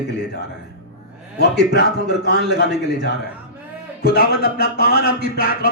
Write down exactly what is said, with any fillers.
के लिए जा रहा है, वो आपकी प्रार्थना पर कान लगाने के लिए जा रहा है। खुदावंद अपना कान आपकी प्रार्थना